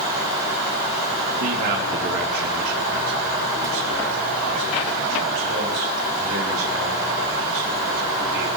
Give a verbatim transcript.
Leave out the direction which it has.